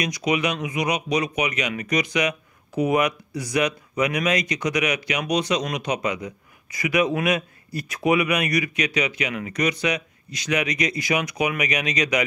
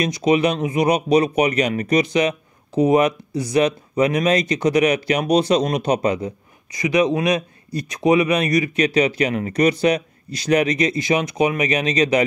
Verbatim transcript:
ikkinchi qo'ldan uzunroq bo'lib qolganini ko'rsa, quvvat, izzat va nimaiki qidirayotgan bo'lsa, uni topadi. Tushida uni ikki qo'li bilan yurib ketayotganini ko'rsa, ishlariga ishonch qolmaganiga dalil